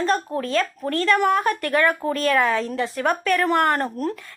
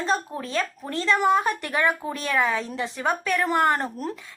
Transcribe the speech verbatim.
விளங்கக்கூடிய புனிதமாக திகழக்கூடிய இந்த சிவபெருமானும்